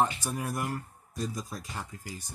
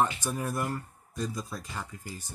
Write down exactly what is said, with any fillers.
Dots under them, they look like happy faces.